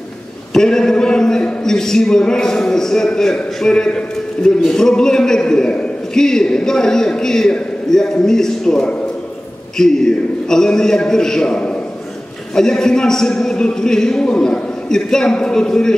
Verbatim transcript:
Перед вами і всі ви разом несете перед людьми. Проблеми де? В Києві, так, да, є Київ як місто Київ, але не як держава. А як фінанси будуть в регіонах, і там будуть вирішувати.